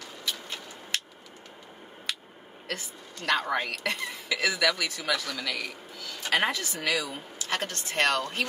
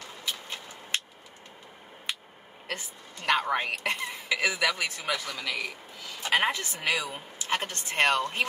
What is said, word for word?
it's not right. It's definitely too much lemonade. And I just knew, I could just tell. He